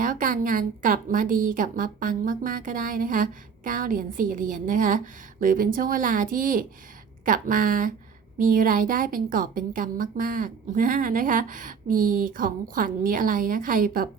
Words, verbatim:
แล้วการงานกลับมาดีกลับมาปังมากๆก็ได้นะคะเก้าเหรียญสี่เหรียญนะคะหรือเป็นช่วงเวลาที่กลับมามีรายได้เป็นกอบเป็นกำมากๆนะคะมีของขวัญมีอะไรนะใครแบบ